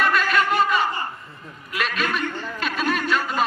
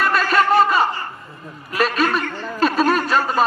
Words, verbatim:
देखे मौका, लेकिन इतनी जल्दबाजी